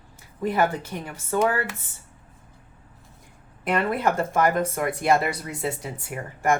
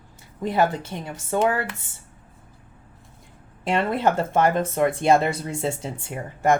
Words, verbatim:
We have the King of Swords. And we have the Five of Swords. Yeah, there's resistance here. That's